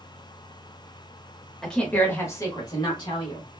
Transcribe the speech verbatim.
I can't bear to have secrets and not tell you.